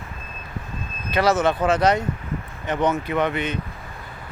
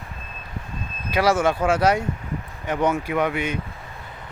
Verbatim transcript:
খেলাধুলা করা যায় এবং কীভাবে